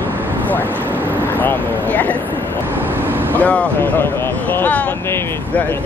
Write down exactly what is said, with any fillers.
Four. Ah, no. Yes. No, no, no. no. Well, it's fun naming.